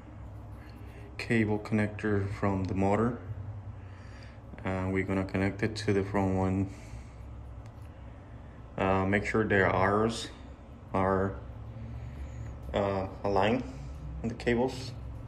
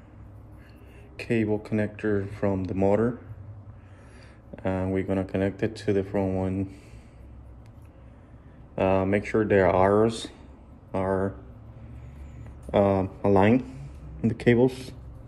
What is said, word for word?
cable connector from the motor, and we're gonna connect it to the front one. Uh, make sure their arrows are uh, aligned in the cables.